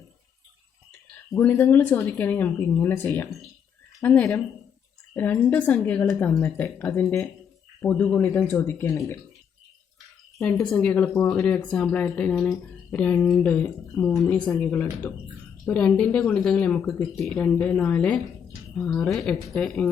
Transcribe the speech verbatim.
ഗുണിതങ്ങൾ ചോദിക്കുകയാണെങ്കിൽ നമുക്ക് ഇങ്ങനെ ചെയ്യാം. അന്നേരം രണ്ട് സംഖ്യകൾ തന്നിട്ട് അതിൻ്റെ പൊതുഗുണിതം ചോദിക്കുകയാണെങ്കിൽ രണ്ട് സംഖ്യകൾ, ഇപ്പോൾ ഒരു എക്സാമ്പിളായിട്ട് ഞാൻ രണ്ട് മൂന്ന് ഈ സംഖ്യകളെടുത്തു. അപ്പോൾ രണ്ടിൻ്റെ ഗുണിതങ്ങൾ നമുക്ക് കിട്ടി. രണ്ട് നാല് ആറ് എട്ട്